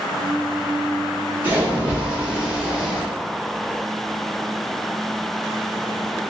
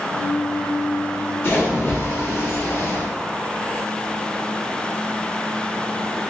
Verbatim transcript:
(no speech)